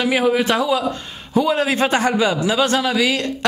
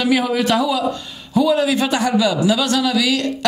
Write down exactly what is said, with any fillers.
هو هو الذي فتح الباب، نبذنا